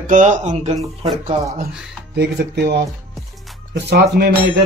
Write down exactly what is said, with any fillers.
का अंग अंग फड़का देख सकते हो आप। तो साथ में मैं इधर